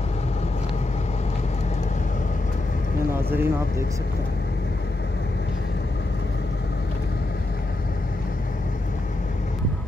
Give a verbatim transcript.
ये नाज़रीन आप देख सकते हैं।